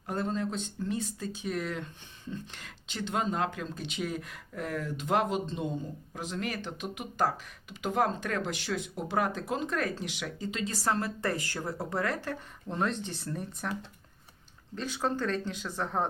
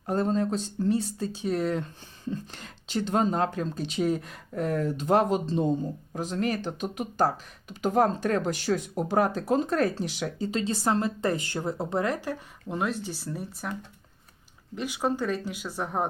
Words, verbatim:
Але воно якось містить чи два напрямки, чи е, два в одному. Розумієте? То тут так. Тобто вам треба щось обрати конкретніше, і тоді саме те, що ви оберете, воно здійсниться. Більш конкретніше загадуйте.